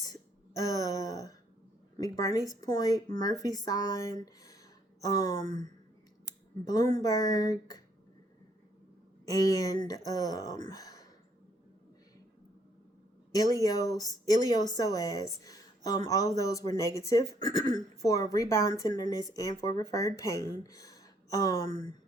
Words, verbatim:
uh, McBurney's Point, Murphy Sign, um, Bloomberg, and um, Ilios, Ilios-Soaz. Um, all of those were negative for rebound tenderness and for referred pain. Um,